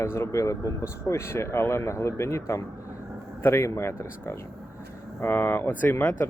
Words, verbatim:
Зробили бомбосховище, але на глибині там три метри, скажімо. Оцей метр